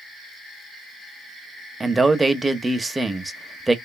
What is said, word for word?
And though they did these things, they